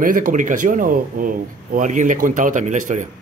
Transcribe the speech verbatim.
¿Medios de comunicación o, o, o alguien le ha contado también la historia?